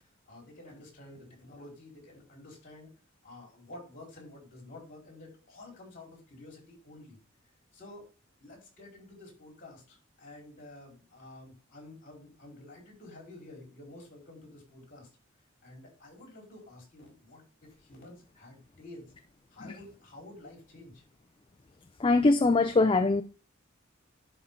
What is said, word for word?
Uh, they can understand the technology, they can understand uh, what works and what does not work, and that all comes out of curiosity only. So let's get into this podcast. And uh, um, I'm, I'm, I'm delighted to have you here. You're most welcome to this podcast. And I would love to ask you, what if humans had tails? How would, how would life change? Thank you so much for having